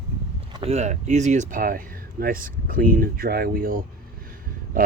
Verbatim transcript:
Look at that, easy as pie. Nice, clean, dry wheel.